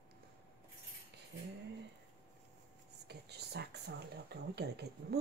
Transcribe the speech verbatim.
Okay. Let's get your socks on, little girl. We gotta get moving.